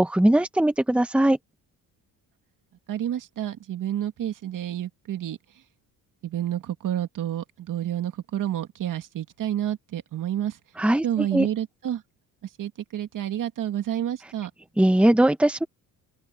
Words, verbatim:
を踏み出してみてください。わかりました。自分のペースでゆっくり、自分の心と同僚の心もケアしていきたいなって思います。はい、今日はいろぜひ。いろと教えてくれてありがとうございました。いいえ、どういたし